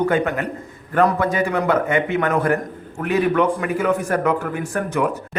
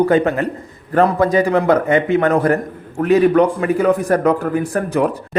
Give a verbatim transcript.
കൈപ്പങ്ങൽ, ഗ്രാമപഞ്ചായത്ത് member A P Manoharan, Ulliyeri block medical officer doctor Vincent George,